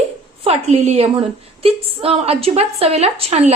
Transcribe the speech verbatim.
फाटलेली आहे म्हणून ती अजिबात चवेला छान